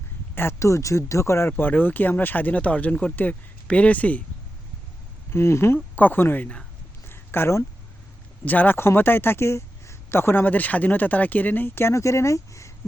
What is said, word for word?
এত যুদ্ধ করার পরেও কি আমরা স্বাধীনতা অর্জন করতে পেরেছি? হুম কখনোই না। কারণ যারা ক্ষমতায় থাকে তখন আমাদের স্বাধীনতা তারা কেড়ে নেয়। কেন কেড়ে নেয়?